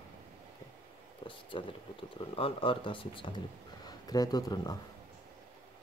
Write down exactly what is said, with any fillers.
dua switch antena Bluetooth turun on or dua switch antena Creator turun off.